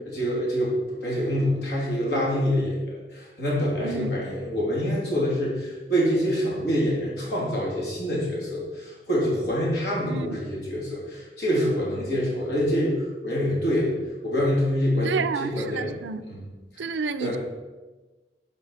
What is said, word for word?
这个这个白雪公主她是一个拉丁裔的演员，但她本来是个白人演员。我们应该做的是为这些少数裔的演员创造一些新的角色，或者去还原他们的故事一些角色，这个是我能接受，而且这我认为是对的。我不知道您同意这个观点，这对啊，个观点吗？是的是的。嗯，对对对，你呃